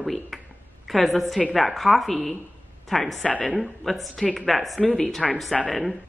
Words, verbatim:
a week. Because let's take that coffee times seven. Let's take that smoothie times seven.